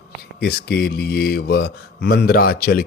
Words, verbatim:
इसके लिए वह मंदराचल